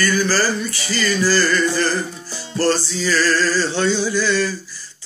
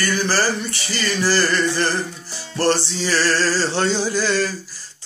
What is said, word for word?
Bilmem ki neden maziye hayale